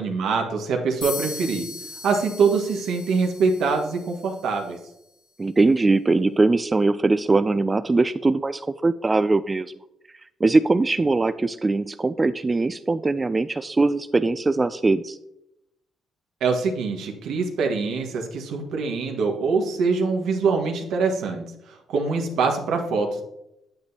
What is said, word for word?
anonimato se a pessoa preferir. Assim todos se sentem respeitados e confortáveis. Entendi, pedir permissão e oferecer o anonimato deixa tudo mais confortável mesmo. Mas e como estimular que os clientes compartilhem espontaneamente as suas experiências nas redes? É o seguinte, crie experiências que surpreendam ou sejam visualmente interessantes, como um espaço para fotos.